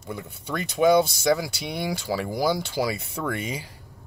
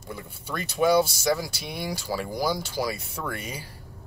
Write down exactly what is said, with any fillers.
we're looking for three, twelve, seventeen, twenty-one, twenty-three.